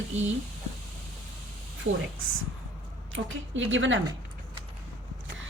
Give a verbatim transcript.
ई four x. Okay, ये given है हमें।